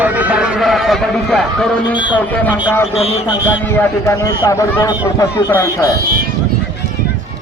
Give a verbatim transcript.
कबड्डीच्या करोली कवटे मंका दोन्ही संघांनी या ठिकाणी ताबडतोब उपस्थित राहायचं आहे।